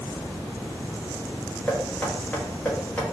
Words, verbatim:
(no speech)